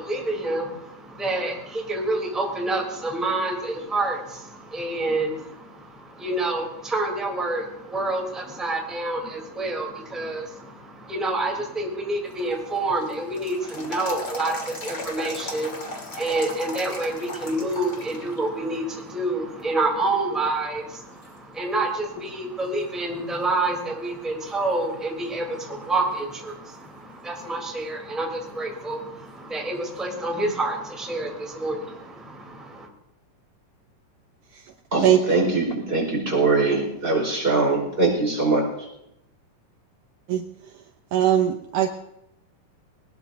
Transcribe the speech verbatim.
believe in him, that he can really open up some minds and hearts and, you know, turn their word, worlds upside down as well. Because, you know, I just think we need to be informed and we need to know a lot of this information. And, and that way we can move and do what we need to do in our own lives and not just be believing the lies that we've been told and be able to walk in truth. That's my share, and I'm just grateful that it was placed on his heart to share it this morning. Awesome. Thank you. Thank you, Tori. That was strong. Thank you so much. Um, I